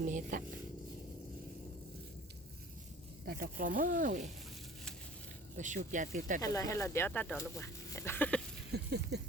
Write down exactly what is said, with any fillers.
Meta. Ta đọc lo mơ. Bà sụp nhà từ ta. Hello hello đéo ta đỏ luôn à.